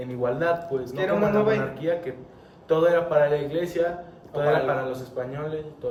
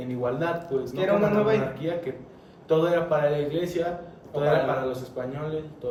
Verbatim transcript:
en igualdad, pues, no era como una la monarquía que todo era para la iglesia, todo era para los españoles, todo